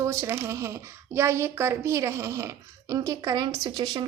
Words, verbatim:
सोच रहे हैं या ये कर भी रहे हैं, इनकी करंट सिचुएशन